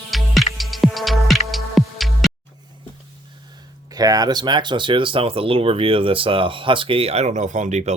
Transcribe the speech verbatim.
Catus Maximus here, this time with a little review of this uh, Husky. I don't know if Home Depot